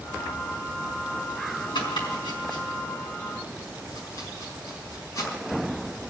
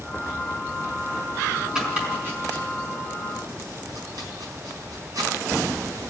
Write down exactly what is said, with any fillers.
(no speech)